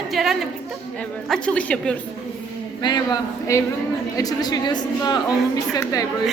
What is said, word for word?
Ceren'le birlikte evet. açılış yapıyoruz. Merhaba. Ebru'nun açılış videosunda olmamı istedi de Ebru'yu